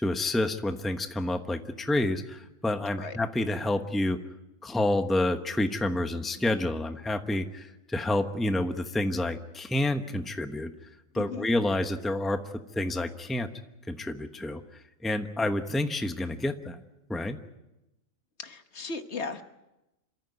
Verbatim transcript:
to assist when things come up like the trees, but I'm Right. happy to help you call the tree trimmers and schedule it. I'm happy to help, you know, with the things I can contribute, but Mhm. realize that there are p things I can't contribute to, and I would think she's gonna get that, right? She yeah.